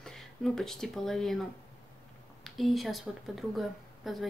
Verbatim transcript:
ну, почти половину. И сейчас вот подруга позвонила.